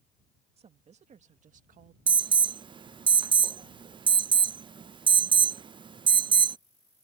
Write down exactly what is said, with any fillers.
Some visitors have just called.